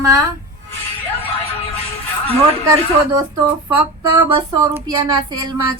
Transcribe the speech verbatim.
not કરજો દોસ્તો, ફક્ત બસો રૂપિયાના સેલમાં